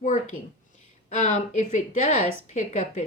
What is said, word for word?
working. Um, if it does pick up its